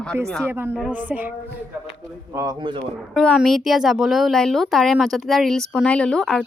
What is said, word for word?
বেছিয়ে বান্দৰ আছে আৰু আমি এতিয়া যাবলৈ ওলাইলো তাৰে মাজতে এটা ৰিলছ বনাই ললো আৰু